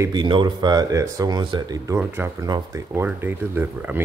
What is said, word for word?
They be notified that someone's at their door dropping off their order, they deliver. I mean,